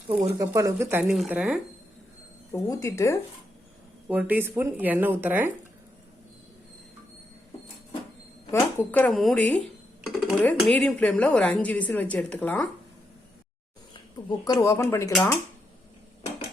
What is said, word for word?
இப்போ ஒரு கப் அளவுக்கு தண்ணி ஊற்றுறேன். இப்போ ஊற்றிட்டு ஒரு டீஸ்பூன் எண்ணெய் ஊற்றுறேன். இப்போ குக்கரை மூடி ஒரு மீடியம் ஃப்ளேமில் ஒரு அஞ்சு விசில் வச்சு எடுத்துக்கலாம். இப்போ குக்கர் ஓப்பன் பண்ணிக்கலாம்.